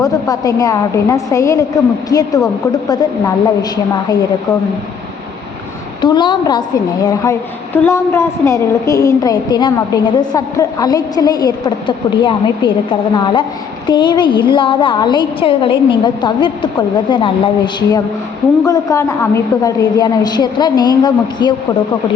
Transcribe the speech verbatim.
போது பார்த்தீங்க அப்படின்னா செயலுக்கு முக்கியத்துவம் கொடுப்பது நல்ல விஷயமாக இருக்கும். துலாம் ராசி நேயர்கள், துலாம் ராசி நேயர்களுக்கு இன்றைய தினம் அப்படிங்கிறது சற்று அலைச்சலை ஏற்படுத்தக்கூடிய அமைப்பு இருக்கிறதுனால தேவையில்லாத அலைச்சல்களை நீங்கள் தவிர்த்து கொள்வது நல்ல விஷயம். உங்களுக்கான அமைப்புகள் ரீதியான விஷயத்தில் நீங்கள் முக்கியம் கொடுக்கக்கூடிய